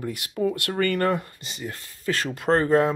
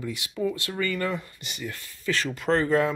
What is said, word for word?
Sports Arena. This is the official program.